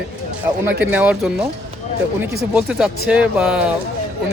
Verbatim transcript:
ওনাকে নেওয়ার জন্য। তো উনি কিছু বলতে চাচ্ছে বা